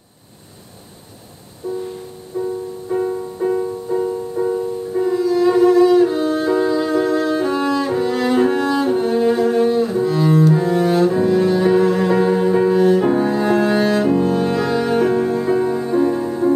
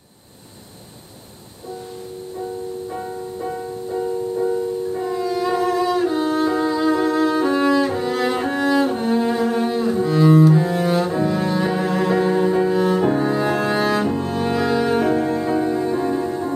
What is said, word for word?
(no speech)